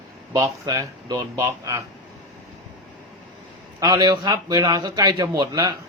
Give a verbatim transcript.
บล็อกซะโดนบล็อกอ่ะเอาเร็วครับเวลาก็ใกล้จะหมดแล้ว